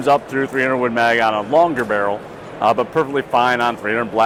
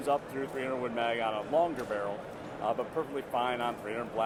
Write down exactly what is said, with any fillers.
Up through three hundred Win Mag on a longer barrel, uh, but perfectly fine on three hundred black.